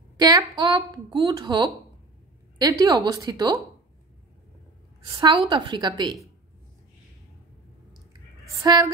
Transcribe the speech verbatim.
Cap of good hope এটি অবস্থিত south আফ্রিকাতে।